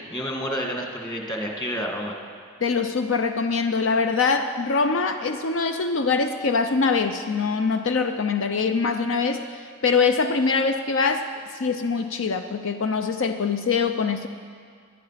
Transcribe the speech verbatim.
Yo me muero de ganas por ir a Italia, quiero ir a Roma. Te lo súper recomiendo. La verdad, Roma es uno de esos lugares que vas una vez. No, no te lo recomendaría ir más de una vez, pero esa primera vez que vas sí es muy chida porque conoces el Coliseo, conoces